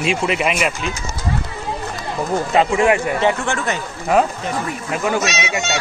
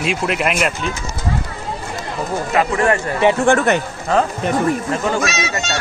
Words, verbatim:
ही पुढे गँग आहे आपली बघू पुढे जायचं आहे टॅटू काढू काय हा नको नको इकडे काय